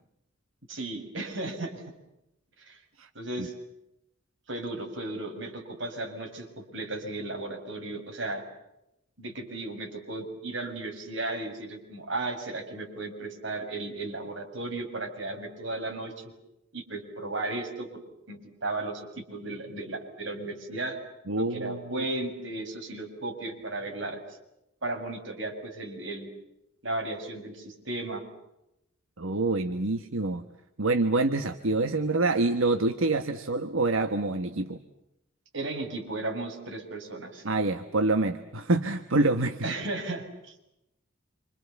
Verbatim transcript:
Sí. Entonces, fue duro, fue duro. Me tocó pasar noches completas en el laboratorio. O sea, ¿de qué te digo? Me tocó ir a la universidad y decirles como, ay, ¿será que me pueden prestar el, el laboratorio para quedarme toda la noche y pues probar esto? Porque necesitaba los equipos de la, de la, de la universidad, lo que era No, fuentes, osciloscopios para ver las, para monitorear pues el, el- la variación del sistema. oh, buenísimo. Buen, buen desafío ese, en verdad. ¿Y lo tuviste que hacer solo o era como en equipo? Era en equipo, éramos tres personas. Ah, ya, por lo menos. Por lo menos.